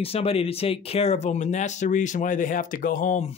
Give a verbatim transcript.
somebody to take care of them, and that's the reason why they have to go home.